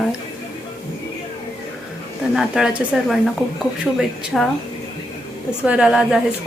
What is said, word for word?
तर नाताळाच्या सर्वांना खूप खूप शुभेच्छा. स्वराला आज आहे